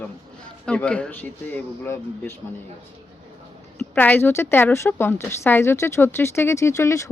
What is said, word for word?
এবারে শীতে এগুলো বেশ মানিয়ে গেছে। প্রাইস হচ্ছে তেরোশো পঞ্চাশ, সাইজ হচ্ছে ছত্রিশ থেকে ছিচল্লিশ।